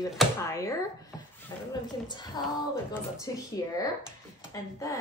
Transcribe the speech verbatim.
it higher. I don't know if you can tell, but it goes up to here. And then